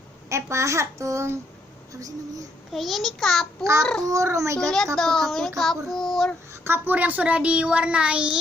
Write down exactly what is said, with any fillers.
Eh patung. Apa sih namanya? Kayaknya ini kapur. Kapur, oh my god, kapur, kapur, kapur, kapur. Kapur yang sudah diwarnai